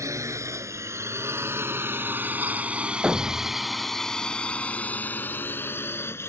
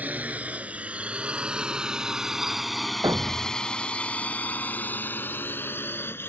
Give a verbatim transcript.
(no speech)